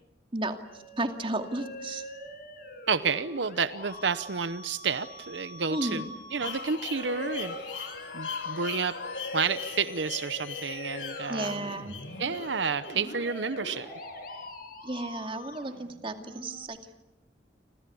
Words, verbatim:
No, I don't. Okay, well that th- that's one step. Uh, Go to, Mhm. you know, the computer and bring up Planet Fitness or something and um Yeah. yeah, pay for your membership. Yeah, I wanna look into that because it's like